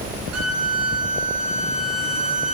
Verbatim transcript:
(no speech)